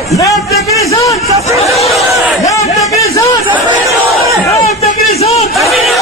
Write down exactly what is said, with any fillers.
Name technician! Name technician! Name technician!